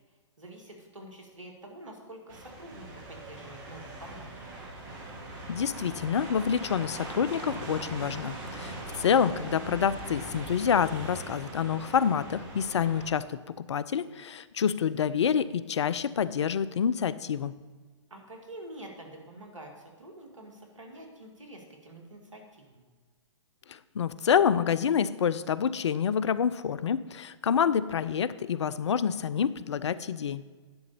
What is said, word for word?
Зависит в том числе и от того, насколько сотрудники поддерживают новый формат. Действительно, вовлеченность сотрудников очень важна. В целом, когда продавцы с энтузиазмом рассказывают о новых форматах и сами участвуют покупатели, чувствуют доверие и чаще поддерживают инициативу. А какие методы помогают сотрудникам сохранять интерес к этим инициативам? Но в целом магазины используют обучение в игровом форме, команды проекты и возможность самим предлагать идеи.